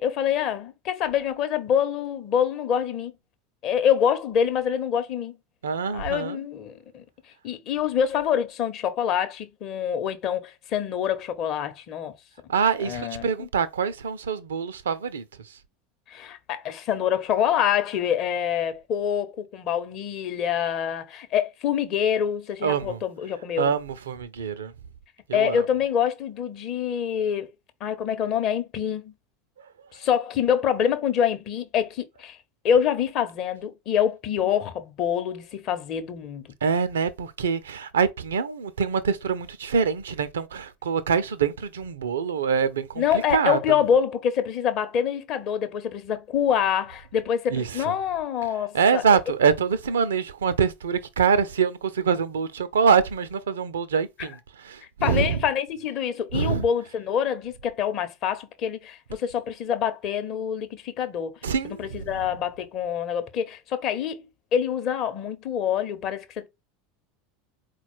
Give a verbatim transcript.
Eu falei, ah, quer saber de uma coisa? Bolo, Bolo não gosta de mim. É, Eu gosto dele, mas ele não gosta de mim. Aí Aham. eu... E, e os meus favoritos são de chocolate com... Ou então cenoura com chocolate. Nossa. Ah, isso que eu ia te É, perguntar, quais são os seus bolos favoritos? É, Cenoura com chocolate, é, coco com baunilha, é, formigueiro, você já, Amo. botou- já comeu? Amo formigueiro. Eu É, eu amo. também gosto do de... Ai, como é que é o nome? Aipim. Só que meu problema com o de aipim é que eu já vi fazendo e é o pior bolo de se fazer do mundo. É, né? Porque aipim é um- tem uma textura muito diferente, né? Então, colocar isso dentro de um bolo é bem Não, é, é o pior complicado. bolo porque você precisa bater no liquidificador, depois você precisa coar, depois você precisa... Isso. É, Nossa! exato. É todo esse manejo com a textura que, cara, se eu não consigo fazer um bolo de chocolate, imagina fazer um bolo de aipim. Faz nem, faz nem sentido isso. E o bolo de cenoura diz que é até o mais fácil, porque ele, você só precisa bater no liquidificador. Você Sim, não precisa bater com o negócio. Porque, só que aí ele usa muito óleo. Parece que você